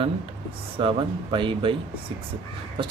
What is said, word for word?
seven pi by six. First